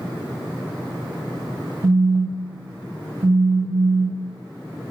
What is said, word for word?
(no speech)